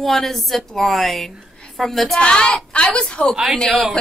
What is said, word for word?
want a zip line from the that, top. I was hoping I they would put